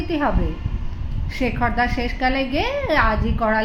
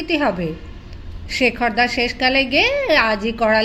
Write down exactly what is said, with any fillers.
দিতে হবে। শেখরদা শেষকালে গিয়ে আজই করা